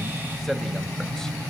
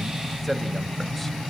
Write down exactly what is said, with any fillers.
Senti, abbraccio.